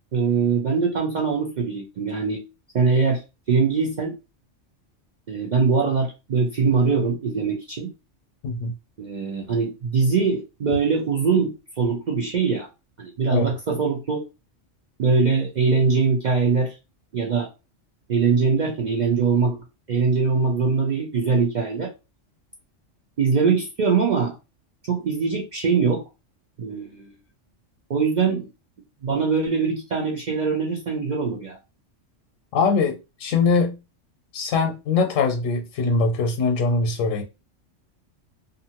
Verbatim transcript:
Ee, ben de tam sana onu söyleyecektim. Yani sen eğer filmciysen e, ben bu aralar böyle film arıyorum izlemek için. Hı hı. Ee, hani dizi böyle uzun soluklu bir şey ya. Hani biraz da Evet. kısa soluklu böyle eğleneceğim hikayeler ya da eğleneceğim derken eğlence olmak eğlenceli olmak zorunda değil. Güzel hikayeler. İzlemek istiyorum ama çok izleyecek bir şeyim yok. Ee, o yüzden bana böyle bir iki tane bir şeyler önerirsen güzel olur ya. Abi şimdi sen ne tarz bir film bakıyorsun? Önce onu bir sorayım.